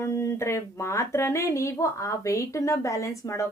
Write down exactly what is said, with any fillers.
ಮಾತ್ರನೇ ನೀವು ಆ ವೆಯ್ಟನ್ನ ಬ್ಯಾಲೆನ್ಸ್ ಮಾಡೋ